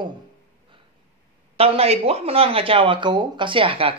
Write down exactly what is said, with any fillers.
Tau na ibu menon ngacawa kau kasih ka